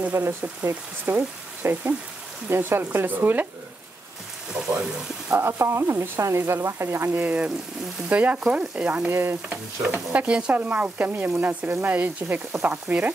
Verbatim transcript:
يبلش هيك تستوي شايفين ينشال بكل سهولة. قطعيهم قطعهم مشان إذا الواحد يعني بده ياكل يعني هيك ينشال معه بكمية مناسبة ما يجي هيك قطع كبيرة.